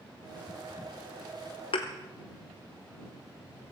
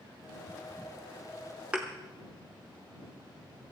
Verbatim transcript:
(no speech)